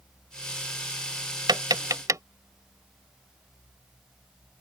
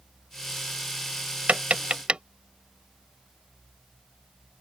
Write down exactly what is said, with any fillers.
(no speech)